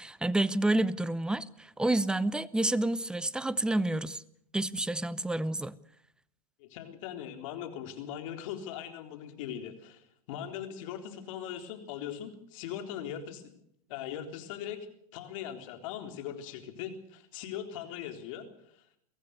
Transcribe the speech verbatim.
Hani, belki böyle bir durum var. O yüzden de yaşadığımız süreçte hatırlamıyoruz geçmiş yaşantılarımızı. Geçen bir tane manga okumuştum. Manganın konusu aynen bunun gibiydi. Mangada bir sigorta satın alıyorsun, alıyorsun. Sigortanın yaratıcısı, e, yaratıcısına direkt Tanrı yazmışlar, tamam mı? Sigorta şirketi. C E O Tanrı yazıyor.